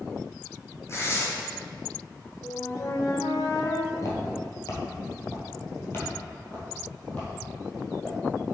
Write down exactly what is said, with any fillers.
(no speech)